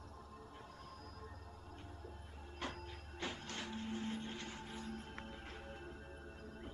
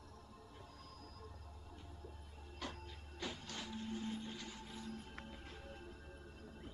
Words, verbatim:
(no speech)